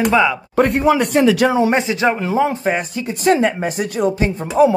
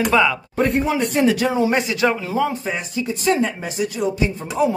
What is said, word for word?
Bob. But if you wanted to send a general message out in Longfast, you could send that message. It'll ping from Omar.